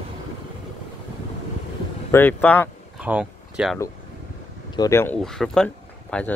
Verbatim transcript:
北方红加入九点五十分拍摄。